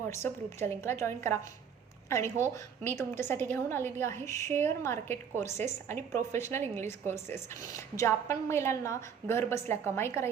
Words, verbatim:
WhatsApp ग्रुपच्या लिंकला join करा. आणि हो, मी तुमच्यासाठी घेऊन आलेली आहे शेअर मार्केट कोर्सेस आणि प्रोफेशनल इंग्लिश कोर्सेस, ज्या पण महिलांना घर बसल्या कमाई करायची